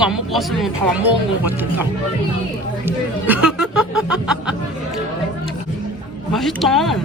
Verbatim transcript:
안 먹고 왔으면 밥 안 먹은 것 같았다. 맛있다.